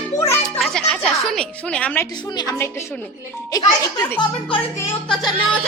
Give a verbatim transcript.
আচ্ছা আচ্ছা শুনি শুনি আমরা একটু শুনি আমরা একটু শুনি একটু একটু কমেন্ট করে যে অত্যাচার নেওয়া